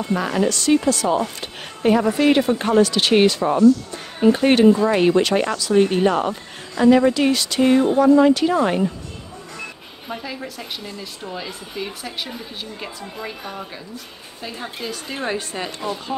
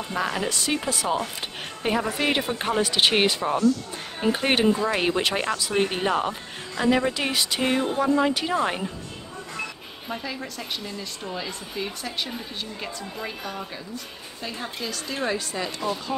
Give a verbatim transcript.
mat and it's super soft. They have a few different colours to choose from, including grey, which I absolutely love, and they're reduced to one ninety-nine. My favourite section in this store is the food section because you can get some great bargains. They have this duo set of